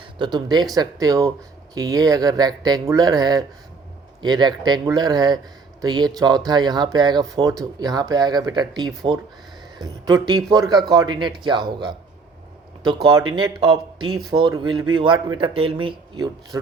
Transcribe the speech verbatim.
तो तुम देख सकते हो कि ये अगर रेक्टेंगुलर है, ये रेक्टेंगुलर है तो ये चौथा यहाँ पे आएगा, फोर्थ यहाँ पे आएगा बेटा टी फोर। तो टी फोर का कोऑर्डिनेट क्या होगा? तो coordinate of T four will be what बेटा, टेल मी, यू